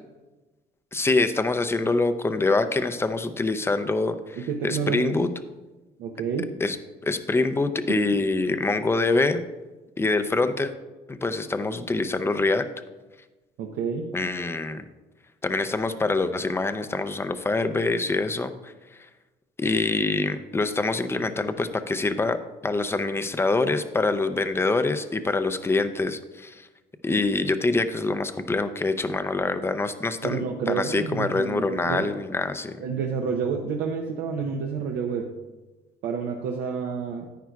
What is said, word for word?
Sí, estamos haciéndolo con The Backend, estamos utilizando ¿Y qué Spring tecnología? Boot, Ok. es- Spring Boot y MongoDB, y del frontend, pues estamos utilizando React. Ok. Mm, también estamos para las imágenes, estamos usando Firebase y eso. Y lo estamos implementando pues para que sirva para los administradores, para los vendedores y para los clientes. Y yo te diría que es lo más complejo que he hecho, mano, la verdad. No, es- no es Pero no tan, tan crees así que como de redes neuronales ni nada así. el desarrollo web, yo también estoy trabajando en un desarrollo web para una cosa